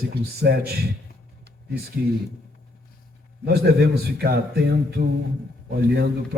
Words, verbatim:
versículo sete, diz que nós devemos ficar atento, olhando para